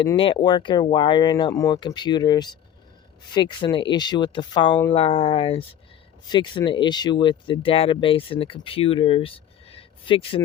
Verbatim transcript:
The networker, wiring up more computers, fixing the issue with the phone lines, fixing the issue with the database and the computers, fixing